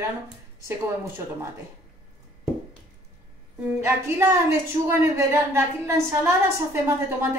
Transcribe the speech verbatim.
verano se come mucho tomate. Aquí la lechuga en el verano, aquí la ensalada se hace más de tomate